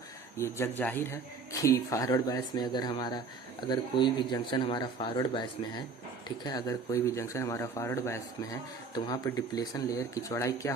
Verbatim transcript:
ये जग जाहिर है कि फॉरवर्ड बायस में अगर हमारा अगर कोई भी जंक्शन हमारा फॉरवर्ड बायस में है, ठीक है, अगर कोई भी जंक्शन हमारा फॉरवर्ड बायस में है तो वहाँ पर डिप्लेशन लेयर की चौड़ाई क्या